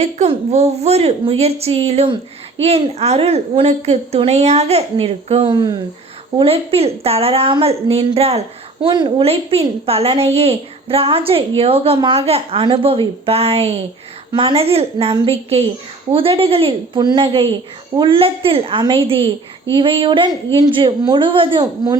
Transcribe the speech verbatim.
எடுக்கும் ஒவ்வொரு முயற்சியிலும் என் அருள் உனக்கு துணையாக நிற்கும். உழைப்பில் தளராமல் நின்றால் உன் உழைப்பின் பலனையே ராஜ யோகமாக அனுபவிப்பாய். மனதில் நம்பிக்கை, உதடுகளில் புன்னகை, உள்ளத்தில் அமைதி இவையுடன் இன்று முழுவதும் முன்